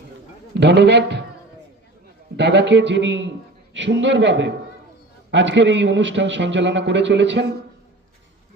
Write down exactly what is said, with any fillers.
ধন্যবাদ দাদাকে, যিনি সুন্দরভাবে আজকের এই অনুষ্ঠান সঞ্চালনা করে চলেছেন।